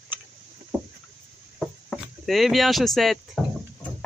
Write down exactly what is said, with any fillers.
C'est bien, Chaussette.